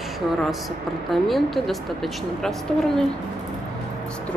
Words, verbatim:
Еще раз апартаменты, достаточно просторные.